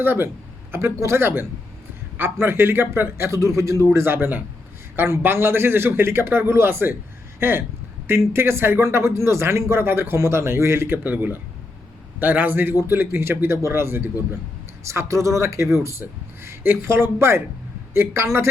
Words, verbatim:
যাবেন? আপনি কোথায় যাবেন? আপনার হেলিকপ্টার এত দূর পর্যন্ত উড়ে যাবে না, কারণ বাংলাদেশে যেসব হেলিকপ্টারগুলো আছে, হ্যাঁ, তিন থেকে চার ঘন্টা পর্যন্ত জার্নিং করা তাদের ক্ষমতা নেই ওই হেলিকপ্টারগুলো। তাই রাজনীতি করতে হলে একটু হিসাব কিতাব করে রাজনীতি করবেন। ছাত্র জনতা খেপে উঠছে। এক ফলক ভাইয়ের এক কান্না